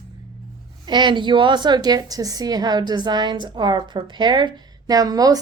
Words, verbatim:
And you also get to see how designs are prepared. Now, most